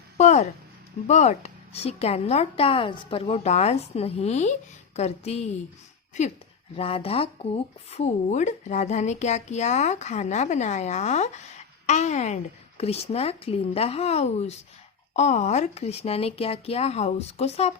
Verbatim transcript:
पर but she can not dance, पर वो डांस नहीं करती। Fifth, Radha cook food, Radha ने क्या किया, खाना बनाया। And Krishna clean the house, और कृष्णा ने क्या किया, हाउस को साफ